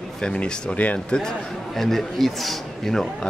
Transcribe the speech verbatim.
feminist oriented, and it's, you know,